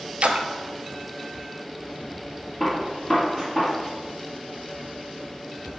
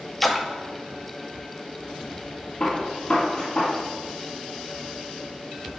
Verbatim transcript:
(no speech)